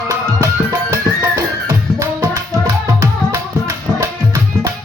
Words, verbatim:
(no speech)